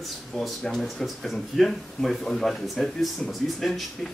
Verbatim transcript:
Was werden wir jetzt kurz präsentieren, mal für alle Leute, die es nicht wissen, was ist Lenzstrich.